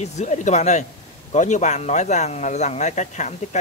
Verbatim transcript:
rưỡi thì các bạn ơi. Có nhiều bạn nói rằng rằng cách hãm tiết canh